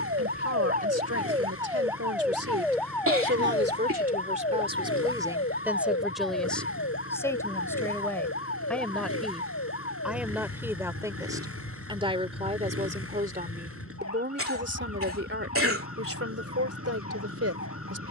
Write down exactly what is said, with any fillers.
power and strength from the ten horns received, so long as virtue to her spouse was pleasing. Then said Virgilius, Say to him straightway, I am not he. I am not he thou thinkest. And I replied as was imposed on me. Bore me to the summit of the arch, which from the fourth dyke to the fifth is